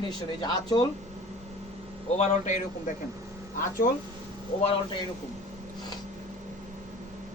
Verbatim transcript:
এই যে আঁচল ওভারঅলটা এরকম দেখেন, আঁচল ওভারঅলটা এরকম।